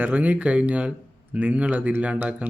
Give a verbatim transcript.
ഇറങ്ങിക്കഴിഞ്ഞാൽ നിങ്ങളതില്ലാണ്ടാക്കാൻ